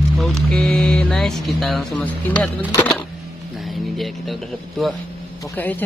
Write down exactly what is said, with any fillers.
Oke, nice. Kita langsung masukin ya teman-teman. Nah, ini dia, kita udah dapet dua. Oke, ayo